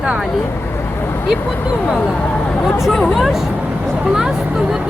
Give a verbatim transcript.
Далі. І подумала, ну чого ж пластову